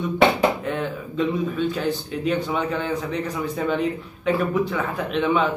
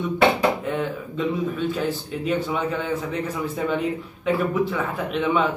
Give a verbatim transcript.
galmudug xuduudka ay deegaanka Soomaaliya kale sameeyay ka sameysteen Maalin dhanka Puntland xataa ciidamada